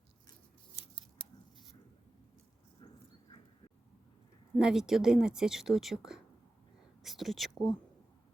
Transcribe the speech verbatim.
Навіть одинадцять штучок стручку.